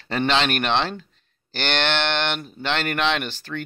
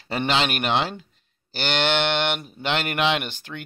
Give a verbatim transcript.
and ninety-nine. And ninety-nine is three